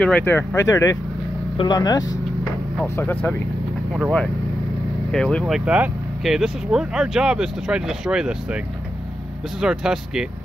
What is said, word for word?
Get it right there. Right there, Dave. Put it on this. Oh, fuck, that's heavy. I wonder why. Okay, we'll leave it like that. Okay, this is, we're, our job is to try to destroy this thing. This is our test gate.